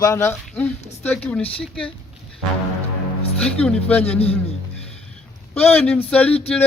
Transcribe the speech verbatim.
Hapana, sitaki unishike. Sitaki unifanye nini. Wewe ni msaliti.